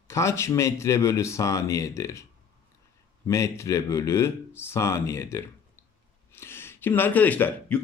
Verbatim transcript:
kaç metre bölü saniyedir? Metre bölü saniyedir. Şimdi arkadaşlar